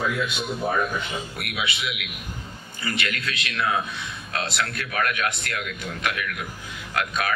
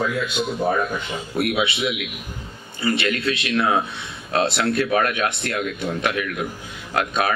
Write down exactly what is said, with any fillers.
ಪರಿಹರಿಸೋದು ಬಹಳ ಕಷ್ಟ. ಈ ವರ್ಷದಲ್ಲಿ ಜೆಲಿಫಿಶಿನ ಸಂಖ್ಯೆ ಬಹಳ ಜಾಸ್ತಿ ಆಗಿತ್ತು ಅಂತ ಹೇಳಿದ್ರು. ಅದ್ ಕಾರಣ